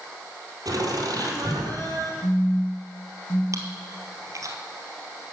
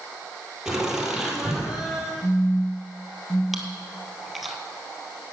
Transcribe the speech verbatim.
(no speech)